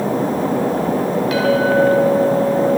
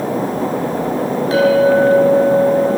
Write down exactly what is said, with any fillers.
(no speech)